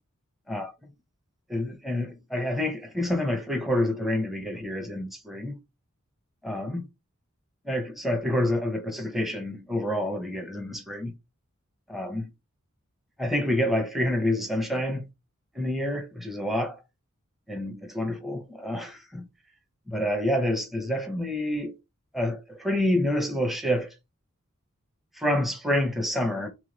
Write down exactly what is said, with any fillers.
Uh, and, and I, I think I think something like three quarters of the rain that we get here is in the spring. Um, I, so three quarters of the precipitation overall that we get is in the spring. Um, I think we get like three hundred days of sunshine in the year, which is a lot, and it's wonderful. Uh, but uh, yeah, there's there's definitely a, a pretty noticeable shift from spring to summer